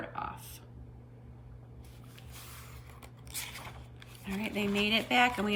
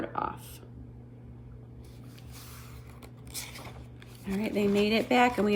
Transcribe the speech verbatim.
off. All right, they made it back, and we